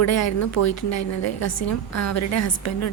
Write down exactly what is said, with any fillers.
കൂടെയായിരുന്നു പോയിട്ടുണ്ടായിരുന്നത്. കസിനും അവരുടെ ഹസ്ബൻഡും